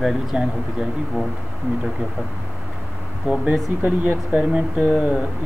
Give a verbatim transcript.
Value change होती जाएगी volt meter के ऊपर। तो बेसिकली ये एक्सपेरिमेंट